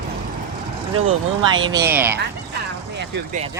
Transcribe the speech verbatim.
ดูมือใหม่แม่ถือแดด